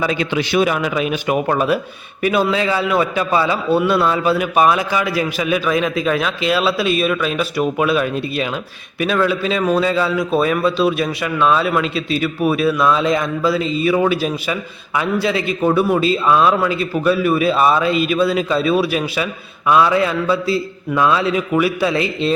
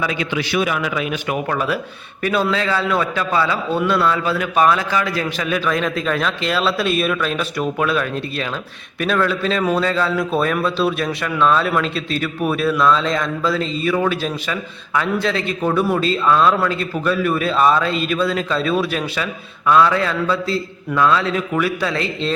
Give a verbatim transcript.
രണ്ടരയ്ക്ക് തൃശ്ശൂരാണ് train stop ഉള്ളത്. പിന്നെ ഒന്നേകാലിന് ഒറ്റപ്പാലം, ഒന്ന് നാൽപ്പതിന് പാലക്കാട് ജംഗ്ഷനിൽ ട്രെയിൻ എത്തിക്കഴിഞ്ഞാൽ കേരളത്തിൽ ഈ ഒരു ട്രെയിനിൻ്റെ സ്റ്റോപ്പുകൾ കഴിഞ്ഞിരിക്കുകയാണ്. പിന്നെ വെളുപ്പിനെ മൂന്നേകാലിന് കോയമ്പത്തൂർ ജംഗ്ഷൻ, നാല് മണിക്ക് തിരുപ്പൂര്, നാല് അൻപതിന് ഈറോഡ് ജംഗ്ഷൻ, അഞ്ചരയ്ക്ക് കൊടുമുടി, ആറ് മണിക്ക് പുകല്ലൂര്, ആറ് ഇരുപതിന് കരൂർ ജംഗ്ഷൻ, ആറ് അൻപത്തി നാലിന് കുളിത്തലൈ,